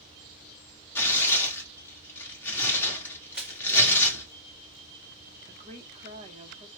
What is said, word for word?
A great cry, how